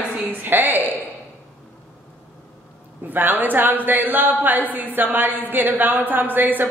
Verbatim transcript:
Pisces, hey, Valentine's Day love, Pisces. Somebody's getting a Valentine's Day surprise.